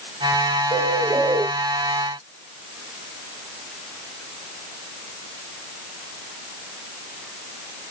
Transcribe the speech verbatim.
(no speech)